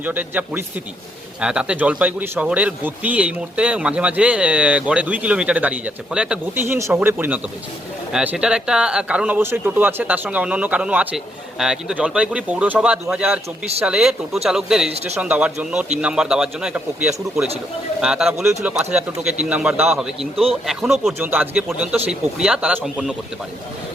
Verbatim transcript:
জটের যা পরিস্থিতি তাতে জলপাইগুড়ি শহরের গতি এই মুহূর্তে মাঝে মাঝে গড়ে দুই কিলোমিটারে দাঁড়িয়ে যাচ্ছে, ফলে একটা গতিহীন শহরে পরিণত হয়েছে। সেটার একটা কারণ অবশ্যই টোটো আছে, তার সঙ্গে অন্যান্য কারণও আছে, কিন্তু জলপাইগুড়ি পৌরসভা দু হাজার চব্বিশ সালে টোটো চালকদের রেজিস্ট্রেশন দেওয়ার জন্য তিন নাম্বার দেওয়ার জন্য একটা প্রক্রিয়া শুরু করেছিল। তারা বলেছিল পাঁচ হাজার টোটোকে তিন নাম্বার দেওয়া হবে, কিন্তু এখনও পর্যন্ত আজকে পর্যন্ত সেই প্রক্রিয়া তারা সম্পন্ন করতে পারেনি।